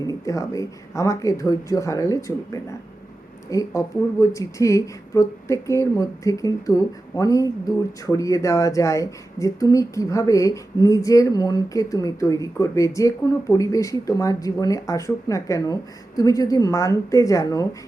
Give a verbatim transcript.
নিতে হবে, আমাকে ধৈর্য হারালে চলবে না। এই অপূর্ব চিঠি প্রত্যেকের মধ্যে কিন্তু অনেক দূর ছড়িয়ে দেওয়া যায় যে তুমি কিভাবে নিজের মনকে তুমি তৈরি করবে। যে কোনো পরিবেশই তোমার জীবনে আসুক না কেন, তুমি যদি মানতে জানো